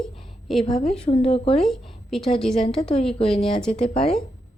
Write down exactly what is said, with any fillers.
এভাবে সুন্দর করে পিঠার ডিজাইনটা তৈরি করে নেওয়া যেতে পারে।